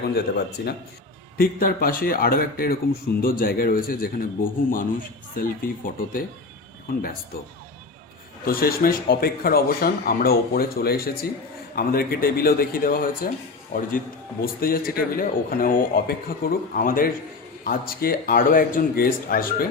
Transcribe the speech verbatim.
এখন যেতে পারছি না। ঠিক তার পাশে আরও একটা এরকম সুন্দর জায়গা রয়েছে যেখানে বহু মানুষ সেলফি ফটোতে এখন ব্যস্ত। তো শেষমেশ অপেক্ষার অবসান, আমরা ওপরে চলে এসেছি। আমাদেরকে টেবিলেও দেখিয়ে দেওয়া হয়েছে, অরিজিৎ বসতে যাচ্ছে টেবিলে, ওখানে ও অপেক্ষা করুক। আমাদের আজকে আরও একজন গেস্ট আসবে,